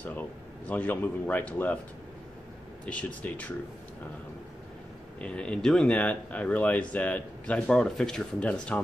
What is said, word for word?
So as long as you don't move them right to left, they should stay true. Um, and in doing that, I realized that, because I borrowed a fixture from Dennis Thomas,